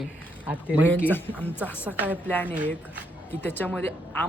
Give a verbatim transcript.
आमचा असा काय प्लॅन आहे एक की त्याच्यामध्ये